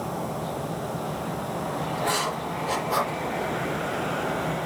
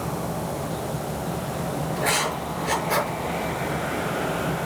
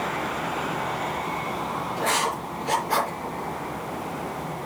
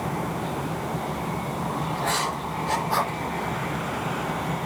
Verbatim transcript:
(no speech)